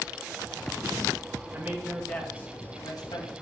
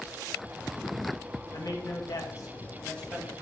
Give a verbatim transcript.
I make no deaths. Next time.